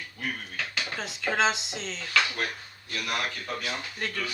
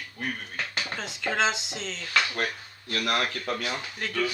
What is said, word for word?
Oui, oui, oui. Parce que là, c'est... Ouais, il y en a un qui est pas bien. Les deux.